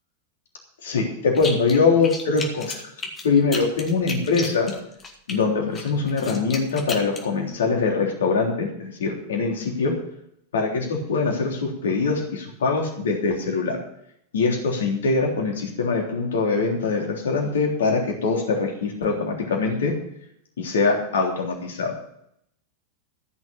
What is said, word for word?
Sí, te cuento, yo hago tres cosas. Primero, tengo una empresa donde ofrecemos una herramienta para los comensales de restaurantes, es decir, en el sitio, para que estos puedan hacer sus pedidos y sus pagos desde el celular. Y esto se integra con el sistema de punto de venta del restaurante para que todo se registre automáticamente y sea automatizado.